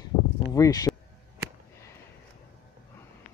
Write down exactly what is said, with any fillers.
выше.